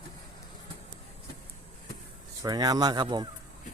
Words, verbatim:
สวยงามมากครับผม